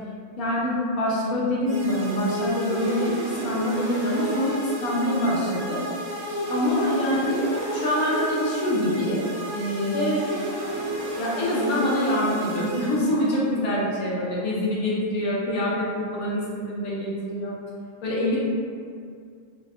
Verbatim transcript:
Yani baş, böyle dedim ki bana, başlarda böyle bir kıskanma olurdu, sonra kıskanmaya başladı. Ama yani şu an artık yetişiyor gibi ee, ve ya en azından bana yardım ediyor. Bu çok güzel bir şey, böyle bezini getiriyor, kıyafetini falan istediğimde getiriyor. Böyle evin